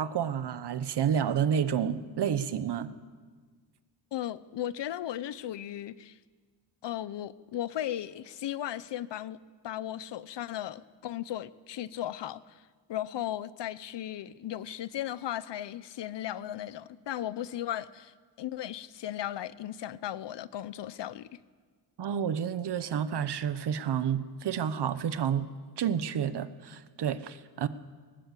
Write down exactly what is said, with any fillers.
八卦闲聊的那种类型吗？呃，我觉得我是属于，呃，我我会希望先帮把我手上的工作去做好，然后再去有时间的话才闲聊的那种。但我不希望因为闲聊来影响到我的工作效率。哦，我觉得你这个想法是非常非常好、非常正确的。对，